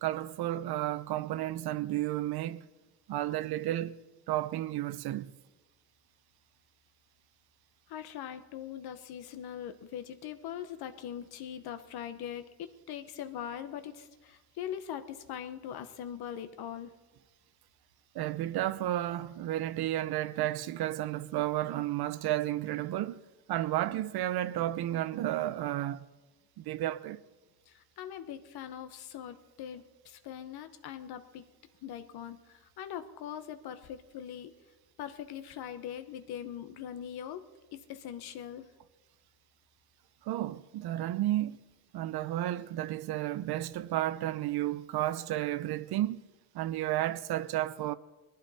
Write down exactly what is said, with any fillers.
colorful uh, components, and do you make all that little topping yourself? I try to the seasonal vegetables, the kimchi, the fried egg. It takes a while, but it's really satisfying to assemble it all. A bit of uh, variety and uh, textures and flavor and must as incredible. And what your favorite topping and uh, uh, bibimbap? I'm a big fan of sauteed spinach and the picked daikon, and of course, a perfectly perfectly fried egg with a runny yolk is essential. Oh, the runny and the oil that is the best part, and you cost uh, everything, and you add such a